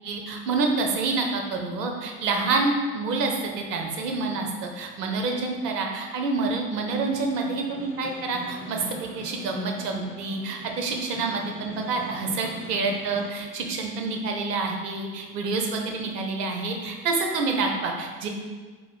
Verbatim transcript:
येईल. म्हणून तसंही नका करू हो. लहान मूल असतं ते त्यांचंही मन असतं. मनोरंजन करा आणि मरो मनोरंजनमध्येही तुम्ही काय करा, मस्तपैकी अशी गंमत-जमती. आता शिक्षणामध्ये पण बघा आता हसत-खेळत शिक्षण पण निघालेलं आहे, व्हिडिओज वगैरे निघालेले आहे. तसं तुम्ही दाखवा. जे